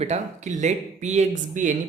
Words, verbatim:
बेटा कि late P x be any